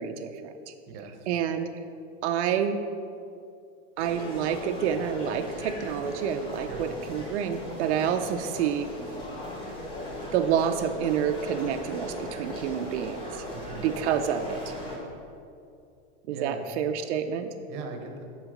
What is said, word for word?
very different. Yes. And I I like, again, I like technology, I like what it can bring, but I also see the loss of interconnectedness between human beings because of it. Is yeah. that a fair statement? Yeah, I get that.